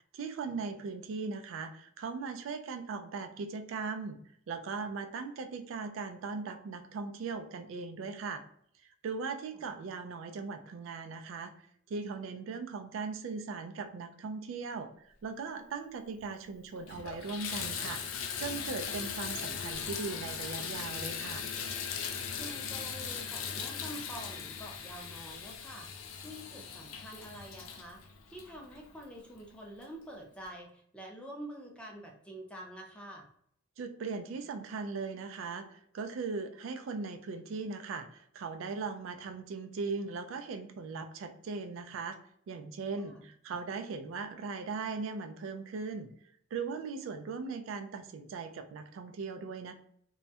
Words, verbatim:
ที่คนในพื้นที่นะคะเขามาช่วยกันออกแบบกิจกรรมแล้วก็มาตั้งกติกาการต้อนรับนักท่องเที่ยวกันเองด้วยค่ะหรือว่าที่เกาะยาวน้อยจังหวัดพังงานะคะที่เขาเน้นเรื่องของการสื่อสารกับนักท่องเที่ยวแล้วก็ตั้งกติกาชุมชนเอาไว้ร่วมกันค่ะจนเกิดเป็นความสัมพันธ์ที่ดีในระยะยาวเลยค่ะ ในกรณีของแม่กำปองหรือเกาะยาวน้อยอะค่ะมีจุดสำคัญอะไรอะคะที่ทำให้คนในชุมชนเริ่มเปิดใจและร่วมมือกันแบบจริงจังอะค่ะจุดเปลี่ยนที่สำคัญเลยนะคะก็คือให้คนในพื้นที่นะคะเขาได้ลองมาทำจริงๆแล้วก็เห็นผลลัพธ์ชัดเจนนะคะอย่างเช่นค่ะเขาได้เห็นว่ารายได้เนี่ยมันเพิ่มขึ้นหรือว่ามีส่วนร่วมในการตัดสินใจกับนักท่องเที่ยวด้วยนะ